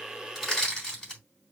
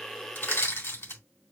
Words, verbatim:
(no speech)